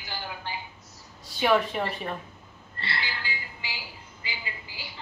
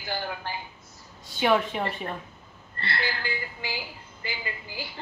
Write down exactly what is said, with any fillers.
Sure, sure, sure. Same with me. Same with me.